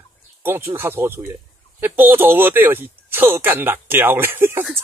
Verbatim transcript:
讲水较粗嘴诶，迄补助无底就是臭干辣椒咧。